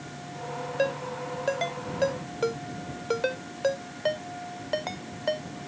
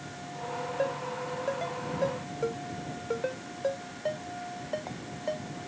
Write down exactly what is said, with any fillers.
(no speech)